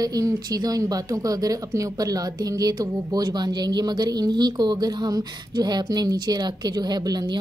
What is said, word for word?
इन चीज़ों इन बातों को अगर अपने ऊपर लाद देंगे तो वो बोझ बन जाएंगी, मगर इन्हीं को अगर हम जो है अपने नीचे रख के जो है बुलंदियों